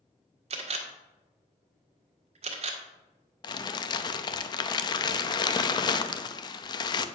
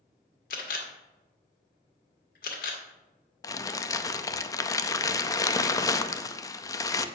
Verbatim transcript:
(no speech)